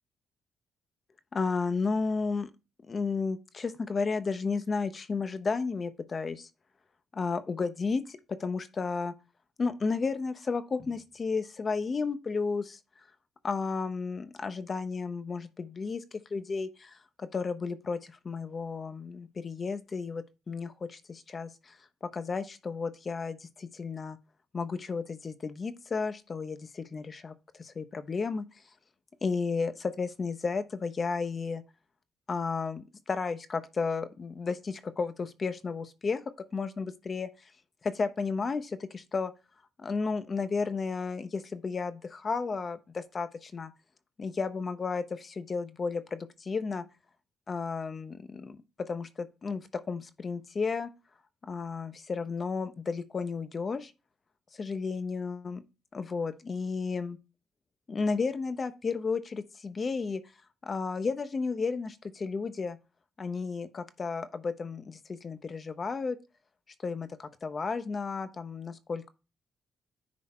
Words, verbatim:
А, ну, м, честно говоря, я даже не знаю, чьим ожиданиям я пытаюсь, а, угодить, потому что, ну, наверное, в совокупности своим плюс, ам, ожиданиям, может быть, близких людей, которые были против моего, м, переезда. И вот мне хочется сейчас показать, что вот я действительно могу чего-то здесь добиться, что я действительно решаю как-то свои проблемы. И, соответственно, из-за этого я и а, стараюсь как-то достичь какого-то успешного успеха как можно быстрее. Хотя понимаю все-таки, что, э, ну, наверное, если бы я отдыхала достаточно, я бы могла это все делать более продуктивно, ам, потому что, ну, в таком спринте все равно далеко не уйдешь, к сожалению. Вот. И наверное, да, в первую очередь себе. И, а, я даже не уверена, что те люди, они как-то об этом действительно переживают, что им это как-то важно, там, насколько